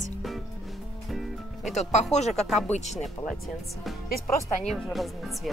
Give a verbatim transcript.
Это вот похоже, как обычные полотенца. Здесь просто они уже разноцветные.